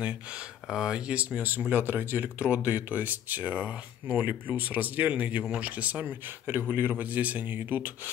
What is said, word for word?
Есть у меня симуляторы, где электроды, то есть ноль и плюс раздельные, где вы можете сами регулировать. Здесь они идут